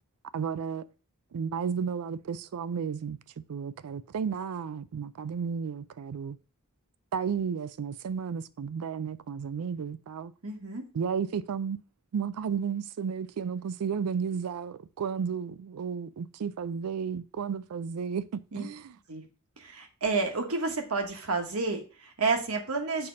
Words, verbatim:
Agora, mais do meu lado pessoal mesmo, tipo, eu quero treinar na academia, eu quero sair, assim, nas semanas, quando der, né, com as amigas e tal. Uhum. E aí fica um uma bagunça, meio que eu não consigo organizar quando ou o que fazer e quando fazer. Entendi. É, o que você pode fazer é assim, é planejar